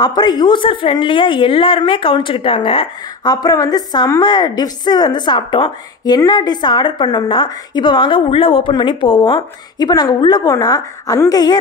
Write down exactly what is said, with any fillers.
அப்புறம் யூசர் ஃப்ரெண்ட்லியாக எல்லாருமே கவனிச்சுக்கிட்டாங்க. அப்புறம் வந்து செம்ம டிஷ்ஷு வந்து சாப்பிட்டோம். என்ன டிஷ் ஆர்டர் பண்ணோம்னா இப்போ வாங்க உள்ளே ஓப்பன் பண்ணி போவோம். இப்போ நாங்கள் உள்ளே போனால் அங்கேயே